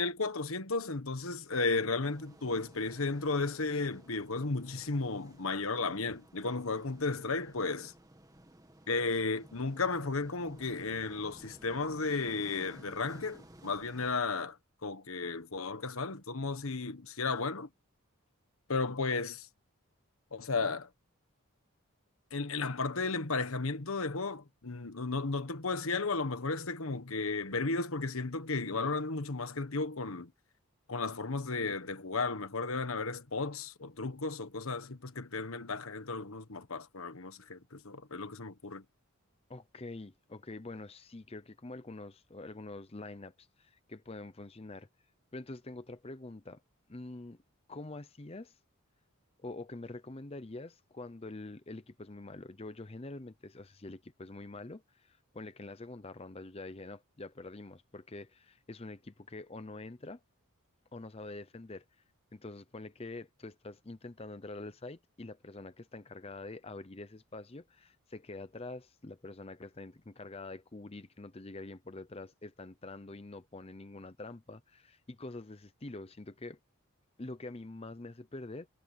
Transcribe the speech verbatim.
El cuatrocientos, entonces eh, realmente tu experiencia dentro de ese videojuego es muchísimo mayor a la mía. Yo cuando jugué Counter-Strike, pues eh, nunca me enfoqué como que en los sistemas de, de ranked, más bien era como que jugador casual, de todos modos sí, sí era bueno, pero pues, o sea, en, en la parte del emparejamiento de juego, mm, no, no te puedo decir algo, a lo mejor este como que ver videos porque siento que Valorant es mucho más creativo con con las formas de, de jugar. A lo mejor deben haber spots o trucos o cosas así, pues que te den ventaja dentro de algunos mapas con algunos agentes, o es lo que se me ocurre. Ok, ok, bueno, sí, creo que como algunos, algunos lineups que pueden funcionar. Pero entonces tengo otra pregunta. Mm, ¿Cómo hacías o, o qué me recomendarías cuando el, el equipo es muy malo? Yo, yo generalmente, o sea, si el equipo es muy malo, ponle que en la segunda ronda yo ya dije, no, ya perdimos, porque es un equipo que o no entra o no sabe defender. Entonces ponle que tú estás intentando entrar al site y la persona que está encargada de abrir ese espacio se queda atrás, la persona que está en- encargada de cubrir que no te llegue alguien por detrás está entrando y no pone ninguna trampa y cosas de ese estilo. Siento que lo que a mí más me hace perder